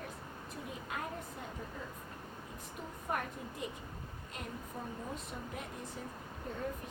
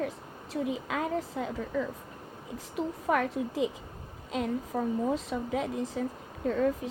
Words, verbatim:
to the other side of the Earth. It's too far to dig, and for most of that distance, the Earth is